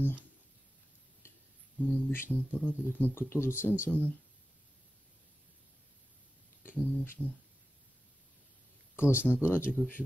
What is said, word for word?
необычный аппарат. Эта кнопка тоже сенсорная, конечно. Классный аппаратик вообще.